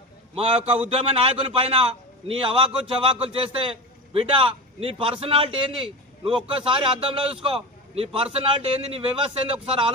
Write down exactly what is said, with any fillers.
మా యొక్క ఉద్యమ నాయకుని పైన నీ అవాకులు చవాకులు చేస్తే బిడ్డ నీ పర్సనాలిటీ ఏంది నువ్వు ఒక్కసారి అద్దంలో చూసుకో. నీ పర్సనాలిటీ ఏంది, నీ వ్యవస్థ ఏంది ఒకసారి